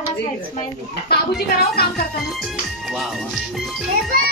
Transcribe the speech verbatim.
बाबूजी कराओ काम करताना. वा वा.